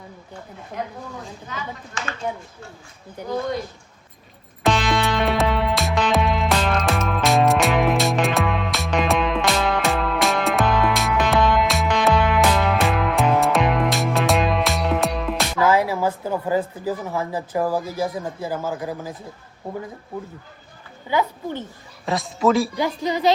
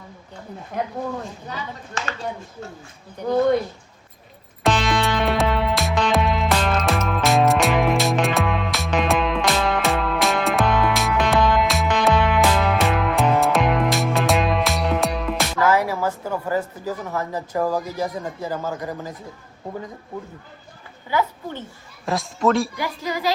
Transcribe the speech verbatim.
નાઈને મસ્ત નો ફ્રેશ થઈ ગયો છે ને સાંજના છ વાગી ગયા છે ને અત્યારે અમારા ઘરે બને છે શું બને છે પૂડી રસપુડી રસપુડી રસ લેવા